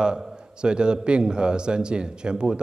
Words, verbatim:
所以叫做并合生净，全部都